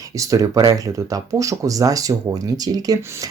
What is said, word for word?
історію перегляду та пошуку за сьогодні тільки.